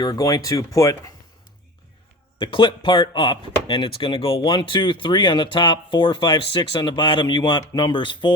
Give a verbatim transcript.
You're going to put the clip part up, and it's going to go one, two, three on the top, four, five, six on the bottom. You want numbers four.